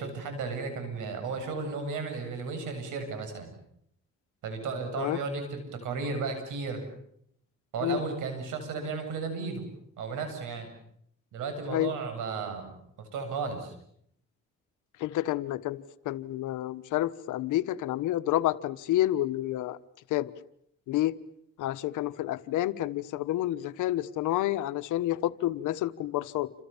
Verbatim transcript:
شفت حد قبل كده كان بي- هو شغل ان هو بيعمل ايفالويشن لشركه مثلا، فطبعا اه. بيقعد يكتب تقارير بقى كتير. هو مم. الاول كان الشخص ده بيعمل كل ده بايده او بنفسه يعني، دلوقتي ايوه. الموضوع بقى مفتوح خالص. انت كان كان كان آه، مش عارف، في امريكا كان عاملين اضراب على التمثيل والكتابه. ليه؟ علشان كانوا في الافلام كان بيستخدموا الذكاء الاصطناعي علشان يحطوا الناس الكومبارسات.